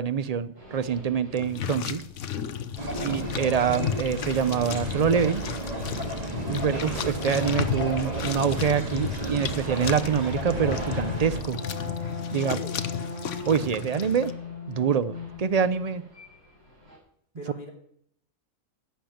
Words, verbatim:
en emisión recientemente en Crunchy y era, eh, se llamaba Solo Leveling. Este anime tuvo un, un auge aquí y en especial en Latinoamérica, pero gigantesco, digamos. Uy, sí, ese anime duro, que ese anime pero mira